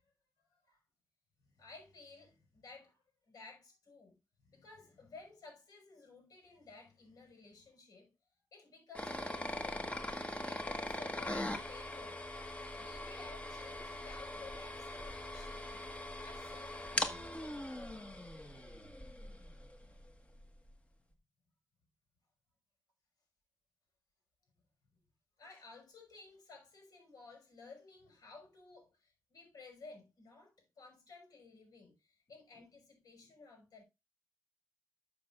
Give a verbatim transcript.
I feel that that's true because when success is rooted in that inner relationship, it becomes easier to make decisions later. Daily actions without noticing actually are self-fulfilling. I also think success involves learning how to be present, not constantly living in anticipation of that